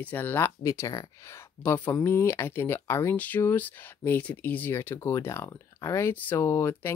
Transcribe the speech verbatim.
It's a lot bitter. But for me, I think the orange juice makes it easier to go down. All right, so thank